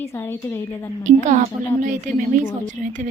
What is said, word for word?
ఈసారి అయితే వేయలేదన్నమాట. ఇంకా ఆ పొలంలో అయితే మేము ఈ సంవత్సరం అయితే